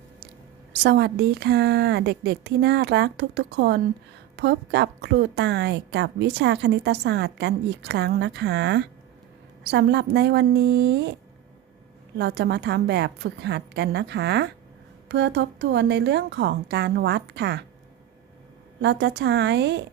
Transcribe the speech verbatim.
สวัสดีค่ะเด็กๆที่น่ารักทุกๆคนพบกับครูต่ายกับวิชาคณิตศาสตร์กันอีกครั้งนะคะสำหรับในวันนี้เราจะมาทำแบบฝึกหัดกันนะคะเพื่อทบทวนในเรื่องของการวัดค่ะเราจะใช้